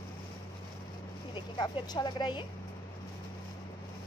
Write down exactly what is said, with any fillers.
ये देखिए काफ़ी अच्छा लग रहा है ये।